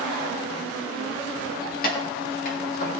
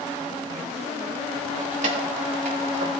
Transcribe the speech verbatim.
(no speech)